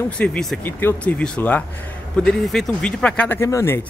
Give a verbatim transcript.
um serviço aqui, tem outro serviço lá. Poderia ter feito um vídeo para cada caminhonete.